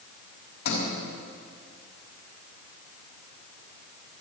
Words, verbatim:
(no speech)